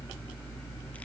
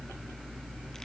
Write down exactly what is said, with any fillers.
(no speech)